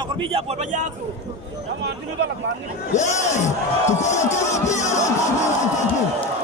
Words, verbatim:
Kon bi jàppoon ba jaasu dama dina balak man